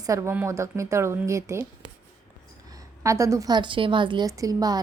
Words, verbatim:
सर्व मोदक मी तळून घेते. आता दुपारचे वाजले असतील बारा.